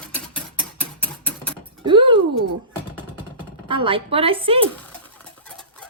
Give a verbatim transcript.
Ooh, I like what I see.